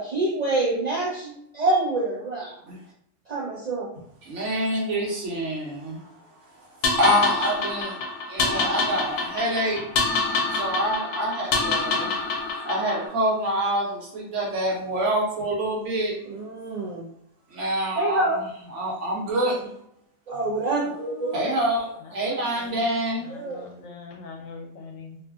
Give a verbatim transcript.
heat wave national everywhere around. Coming soon. Man, listen. Uh, I've been, you know, I got a headache, so I, I had to, I had to close my eyes and sleep that bad boy off for a little bit. Mm. Now, hey, I'm, I'm good. Oh, well, that's good. Hey, ho. Hey, London.